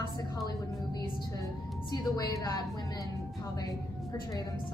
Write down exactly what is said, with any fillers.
classic Hollywood movies to see the way that women, how they portray themselves.